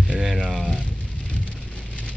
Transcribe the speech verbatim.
and then uh